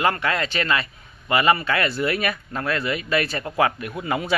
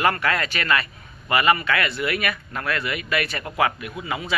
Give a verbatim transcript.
năm cái ở trên này và năm cái ở dưới nhé, năm cái ở dưới. Đây sẽ có quạt để hút nóng ra.